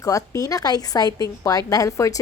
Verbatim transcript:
ko at pinaka-exciting part dahil for